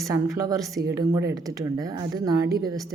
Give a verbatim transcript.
Sunflower സീഡും കൂടെ എടുത്തിട്ടുണ്ട്. അത് നാഡീവ്യവസ്ഥ